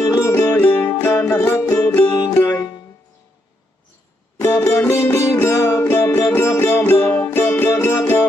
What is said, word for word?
শুরু হয়ে কান্না করি নাই পাপা নি নি ধা পাপা ধা পামা পাপা ধা